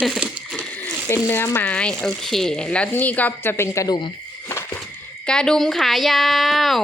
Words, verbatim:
เป็นเนื้อไม้โอเคแล้วนี่ก็จะเป็นกระดุมกระดุมขายาว